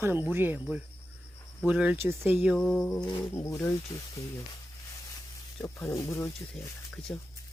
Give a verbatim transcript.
하는 물이에요, 물. 물을 주세요. 물을 주세요. 쪽파는 물을 주세요. 그죠?